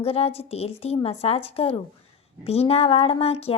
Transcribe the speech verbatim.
ગંગરાજ તેલથી massage કરો. ભીના વાળમાં ક્યારે